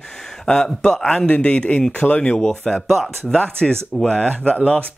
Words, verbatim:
uh, but and indeed in colonial warfare. But that is where that last